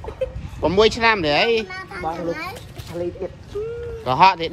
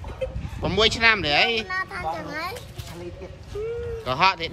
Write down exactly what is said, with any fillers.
còn môi trăm để ấy có họ thì